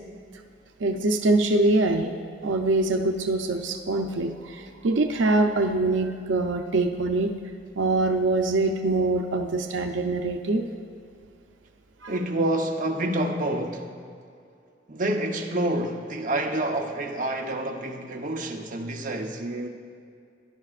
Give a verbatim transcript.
Existential A I, always a good source of conflict. Did it have a unique uh, take on it, or was it more of the standard narrative? It was a bit of both. They explored the idea of A I developing emotions and desires in